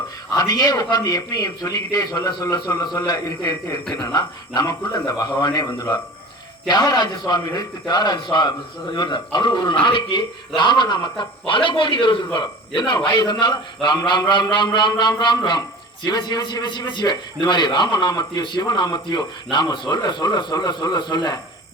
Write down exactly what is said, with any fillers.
அதையே உட்கார்ந்து எப்பயும் சொல்லிக்கிட்டே சொல்ல சொல்ல சொல்ல சொல்ல இருக்க இருக்க இருக்குன்னா நமக்குள்ள அந்த பகவானே வந்துடுவார். தியாகராஜ சுவாமிகள் தியாகராஜ சுவாமி அவரு ஒரு நாளைக்கு ராமநாமத்தை பல கோடி தடவை சொல்லுவார். என்ன வாய் சொன்னாலும் ராம் ராம் ராம் ராம் ராம் ராம் ராம் ராம் சிவ சிவ சிவ சிவ சிவ இந்த மாதிரி ராமநாமத்தையோ சிவநாமத்தையோ நாம சொல்ல சொல்ல சொல்ல சொல்ல சொல்ல